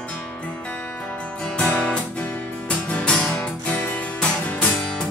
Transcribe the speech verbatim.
(no speech)